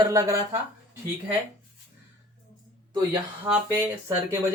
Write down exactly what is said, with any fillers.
लग रहा था, ठीक है। तो यहाँ पे सर के बजाय